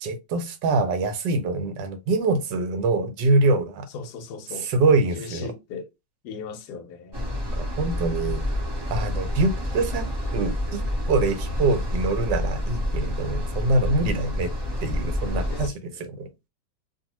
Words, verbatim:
ジェットスターは安い分、あの荷物の重量がそうそうそうそう。すごいんで厳すしいっよ。て言いますよね。だから本当に、あの、リュックサックいっこで飛行機乗るならいいけれども、そんなの無理だよねっていう、そんな話ですよね。